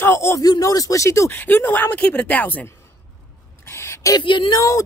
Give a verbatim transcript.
start off, you notice what she do. You know what? I'm going to keep it a thousand. If you know